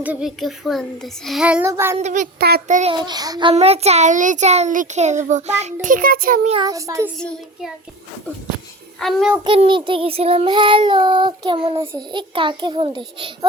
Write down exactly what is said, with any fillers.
বান্ধবীকে ফোন দিয়েছে। হ্যালো বান্ধবী, তাড়াতাড়ি আমরা চার্লি চার্লি খেলবো। ঠিক আছে আমি আসতেছি। আমি ওকে নিতে গেছিলাম। হ্যালো কেমন আছিস? এই কাকে ফোন দিস?